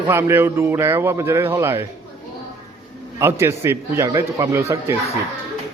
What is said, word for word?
ความเร็วดูนะว่ามันจะได้เท่าไหร่เอาเจ็ดสิบกูอยากได้ความเร็วสักเจ็ดสิบ